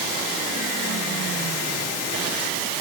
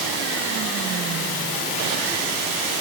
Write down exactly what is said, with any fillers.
(no speech)